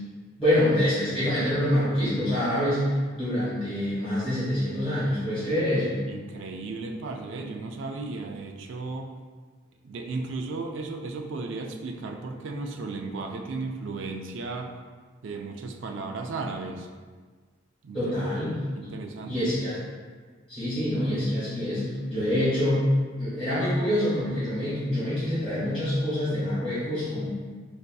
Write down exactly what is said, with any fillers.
Bueno, específicamente los marroquíes, los árabes, durante más de setecientos años, ¿puedes creer eso? Increíble, parce, ve, yo no sabía. De hecho, de- incluso eso, eso podría explicar por qué nuestro lenguaje tiene influencia de muchas palabras árabes. Inte- Total. Y, y Interesante. es que, sí, sí, ¿no? Y es que así es. Yo de hecho, era muy curioso porque yo me, yo me quise traer muchas cosas de Marruecos como